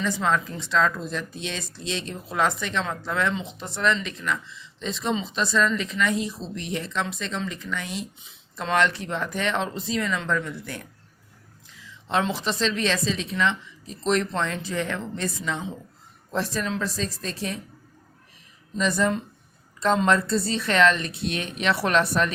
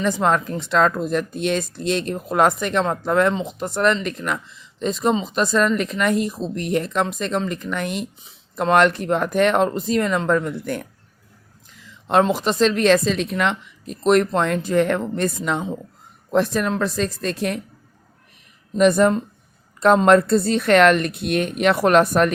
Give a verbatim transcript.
Minus marking start हो जाती है, इसलिए कि खुलासे का मतलब है मुख्तसरन लिखना, तो इसको मुख्तसरन लिखना ही खूबी है, कम से कम लिखना ही कमाल की बात है और उसी में नंबर मिलते हैं। और मुख्तसर भी ऐसे लिखना कि कोई पॉइंट जो है वो मिस ना हो। क्वेश्चन नंबर सिक्स देखें, नज़म का मरकज़ी ख़याल लिखिए या खुलासा